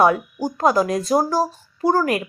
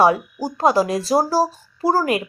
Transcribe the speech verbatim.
জল উৎপাদনের জন্য পূরণের